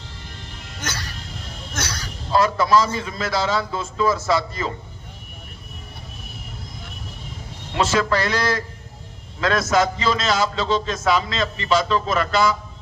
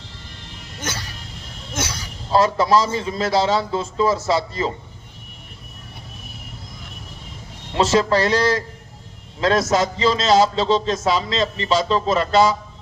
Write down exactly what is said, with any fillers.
और तमाम ही जिम्मेदारान दोस्तों और साथियों, मुझसे पहले मेरे साथियों ने आप लोगों के सामने अपनी बातों को रखा।